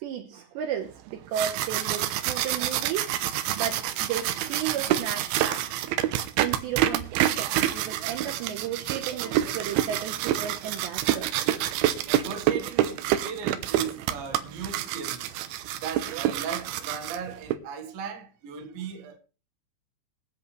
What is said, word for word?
feed squirrels because they look cute in movies, but they steal your snack pack. In zero point eight seconds, you will end up negotiating with squirrel settle to win ambassador. Negotiating with squirrels is a new skill. That's uh, like standard in Iceland. You will be uh,